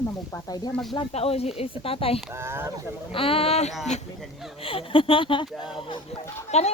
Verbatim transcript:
Mamugpatay diha mag-vlog ta o si, si tatay. Ah.